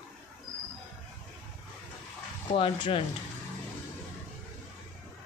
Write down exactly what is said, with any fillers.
quadrant.